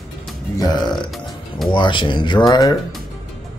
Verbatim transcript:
You got a washer and dryer.